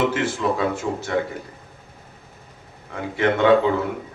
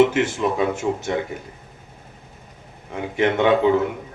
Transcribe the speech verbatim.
तीस लोकांचे उपचार केले आणि केंद्राकडून